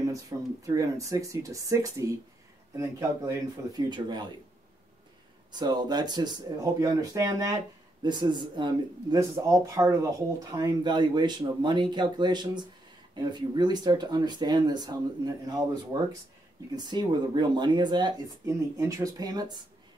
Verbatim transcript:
payments from three hundred sixty to sixty, and then calculating for the future value. So that's just, I hope you understand that. This is, um, this is all part of the whole time valuation of money calculations. And if you really start to understand this how, and how this works, you can see where the real money is at. It's in the interest payments.